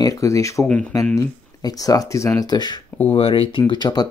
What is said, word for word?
mérkőzést fogunk menni, egy száztizenötös overratingű csapat